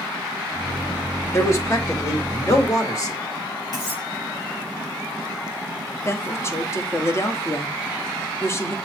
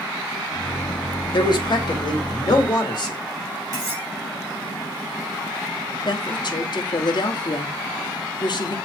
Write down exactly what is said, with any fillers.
There was practically no water supply. Beth returned to Philadelphia, where she